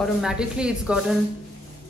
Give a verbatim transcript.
automatically it's gotten